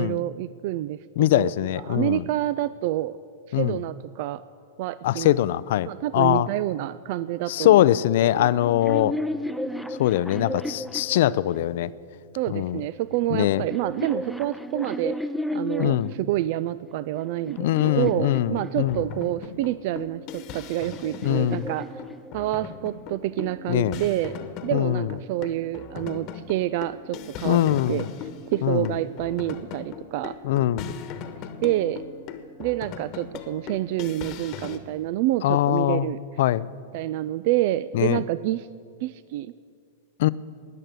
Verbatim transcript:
いろ行くんですけど、みたいですね。アメリカだとセドナとかはあ、セドナ、はい。まあ、多分似たような感じだと。そうですね。あのそうだよね。なんか土なとこだよね。そうですね。そこもやっぱり、まあでもそこはそこまであのすごい山とかではないんですけど、まあちょっとこうスピリチュアルな人たちがよく行くなんかパワースポット的な感じで、でもなんかそういうあの地形がちょっと変わってて、地層がいっぱい見えてたりとかして。でなんかちょっとその先住民の文化みたいなのもちょっと見れるみたいなので、でなんか儀式